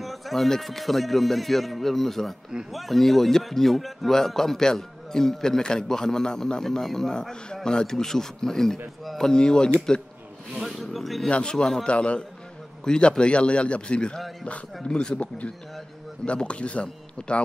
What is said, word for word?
maa nekk fukki fan ak juróom-benn ci weeru nasaraan. kon ñu ngi woo ñëpp ñëw waaye ku am pelle indi pelle mécanique boo xam ne mën naa mën naa mën naa mën naa mën naa tibb suuf ma indi. kon ñu ngi woo ñëpp rek ñaan subhaanahu wa taala ku ñu jàppale yàlla yàlla jàpp si mbir ndax dimbali sa bokk ci daa bokk ci lislaam